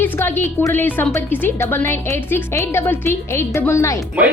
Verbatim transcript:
ಗಾಗಿ ಕೂಡಲೇ ಸಂಪರ್ಕಿಸಿ double nine eight six eight double three eight double nine.